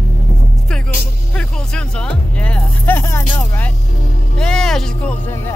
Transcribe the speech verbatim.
It's pretty cool, pretty cool tune, son. Yeah, I know, right? Yeah, it's just cool. Check that.